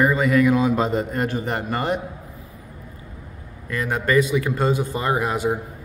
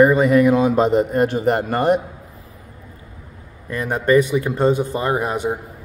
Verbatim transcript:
barely hanging on by the edge of that nut, and that basically can pose a fire hazard.